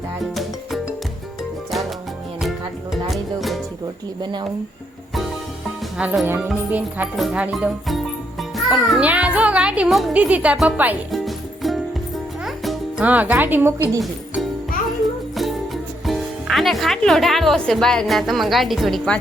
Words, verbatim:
દાળીને. તો ચાલો હું એને ખાટલો ઢાળી દઉં, પછી રોટલી બનાવું. હાલો યામિની બેન ખાટલો ઢાળી દઉં. પણ ત્યાં જો ગાડી મૂકી દીધી તાર પપ્પાએ. હા ગાડી મૂકી દીધી. આને ખાટલો ઢાળવો છે બહાર ના. તમે ગાડી થોડીક